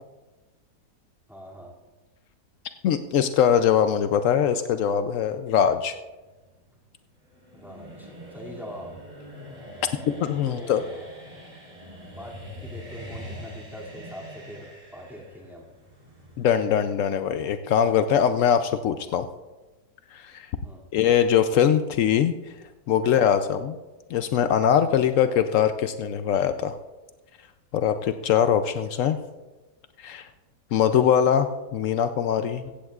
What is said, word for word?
हाँ हाँ। इसका जवाब मुझे पता है, इसका जवाब है राज। राज सही जवाब। तो बाकी देखते हैं कौन कितना जीतता है, उसके हिसाब से फिर पार्टी रखेंगे हम। डन डन डन है भाई, एक काम करते हैं, अब मैं आपसे पूछता हूँ। हाँ। ये जो फिल्म थी मुगले आजम, इसमें अनारकली का किरदार किसने निभाया था? और आपके चार ऑप्शंस हैं: मधुबाला, मीना कुमारी,